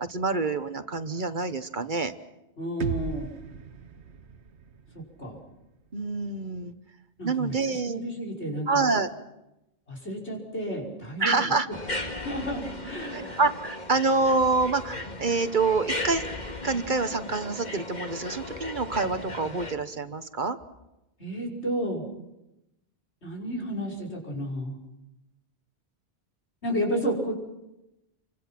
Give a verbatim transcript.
集まるような感じじゃないですかね。うーん。そっか。うーん、なのでなんかめっちゃ走りすぎて、なんかはい。忘れちゃって大丈夫？あ、あの、ま、えっと、いっかいかにかいは参加なさってると思うんですが、その時の会話とか覚えてらっしゃいますか？えっと、何話してたかな？なんかやっぱりそう、こ